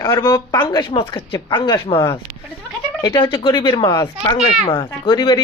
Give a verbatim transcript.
আর বাবা পাঙ্গাস মাছ খাচ্ছে, পাঙ্গাস মাছ। এটা হচ্ছে গরিবের মাছ, পাঙ্গাস মাছ গরিবের